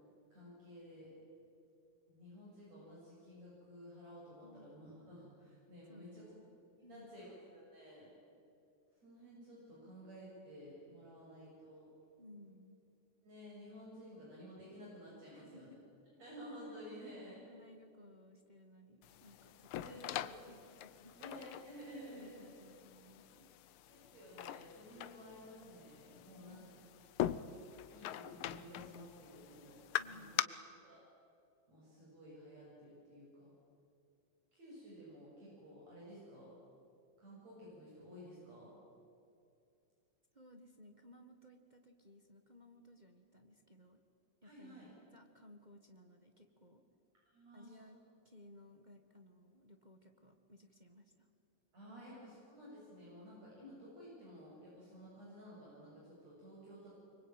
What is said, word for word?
関係で日本人と同じ金額払おうと思ったらまあねめっちゃになっちゃいますよね。その辺ちょっと考えてもらわないと、うん、ね日本人が何もできなくなっちゃいますよね本当にね。大旅行してるのに熊本行った時、その熊本城に行ったんですけど、やっぱり、はいはい、ザ観光地なので結構アジア系の外あの旅行客はめちゃくちゃいました。ああやっぱそうなんですね。もうなんか今どこ行ってもやっぱそんな感じなのかな。なんかちょっと東京と